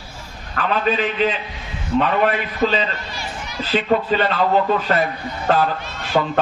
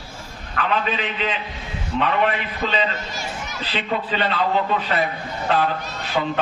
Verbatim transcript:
আমাদের এই যে মারওয়া স্কুলের শিক্ষক ছিলেন আবু বকর সাহেব, তার সন্তান